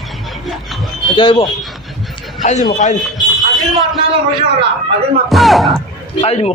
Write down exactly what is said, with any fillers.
যাইব খাই দিম খাই দিম খাই দিম